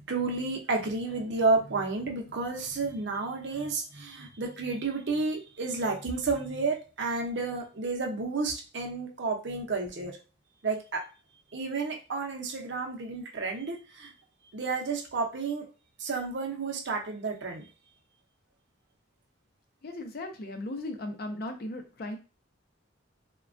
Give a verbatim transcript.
truly agree with your point because nowadays the creativity is lacking somewhere, and uh, there's a boost in copying culture. Like uh, even on Instagram reel trend, they are just copying someone who started the trend. Yes, exactly. I'm losing. I'm, I'm not, you know, trying